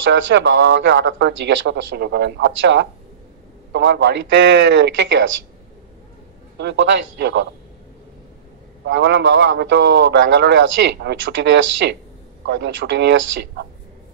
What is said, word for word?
আছে, বাবা আমাকে হঠাৎ করে জিজ্ঞেস করতে শুরু করেন, আচ্ছা তোমার বাড়িতে কে কে আছে, তুমি কোথায় ইয়ে করো? আমি বললাম বাবা আমি তো ব্যাঙ্গালোরে আছি, আমি ছুটিতে এসছি, কয়েকদিন ছুটি নিয়ে এসছি।